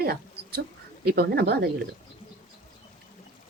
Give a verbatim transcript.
So இப்போ வந்து நம்ம அதை எழுதும்.